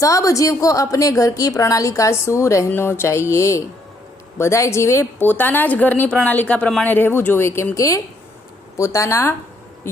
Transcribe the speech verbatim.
सब जीव को अपने घर की प्रणालिका શું રહેનો चाहिए। બધાય જીવે પોતાના જ ઘરની પ્રણાલિકા પ્રમાણે રહેવું જોઈએ, કેમ કે પોતાના